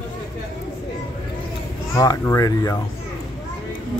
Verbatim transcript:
Hot and ready, y'all.